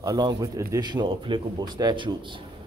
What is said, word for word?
along with additional applicable statutes